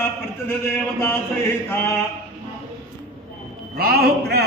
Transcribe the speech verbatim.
ప్రతిదేవతా సహిత రాహుగ్రహ